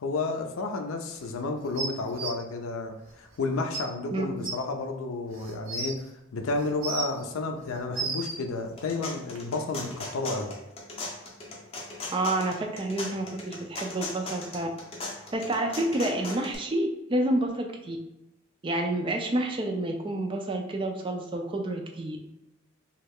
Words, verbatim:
هو صراحة الناس زمان كلهم اتعودوا على كده. والمحشي عندكم مم. بصراحة برضو يعني ايه بتعملوا بقى، بس انا يعني ما بحبوش كده، دايما البصل بتقطعه قوي. اه انا فاكره ان انت ما كنتش بتحب البصل فعلا. بس على فكره المحشي لازم بصل كتير، يعني مبقاش محشي لما يكون بصل كده وصلصه وخضره كتير.